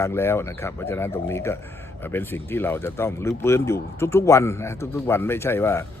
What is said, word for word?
แล้วนะครับเพราะฉะนั้นตรงนี้ก็เป็นสิ่งที่เราจะต้องรื้อฟื้นอยู่ทุกๆวันนะทุกๆวันไม่ใช่ว่า